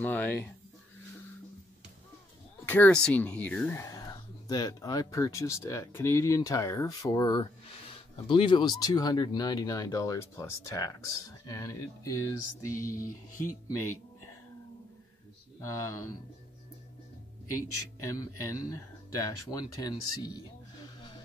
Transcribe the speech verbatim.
My kerosene heater that I purchased at Canadian Tire for, I believe it was two hundred ninety-nine dollars plus tax, and it is the Heatmate um, H M N one ten C.